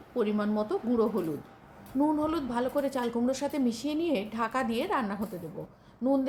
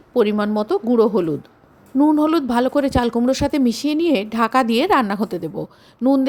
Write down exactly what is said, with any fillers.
পরিমাণ মতো গুঁড়ো হলুদ, নুন হলুদ ভালো করে চাল কুমড়োর সাথে মিশিয়ে নিয়ে ঢাকা দিয়ে রান্না হতে দেব। নুন